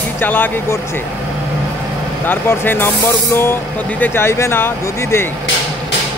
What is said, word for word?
কি চালাকি করছে। তারপর সেই নম্বরগুলো তো দিতে চাইবে না, যদি দেয়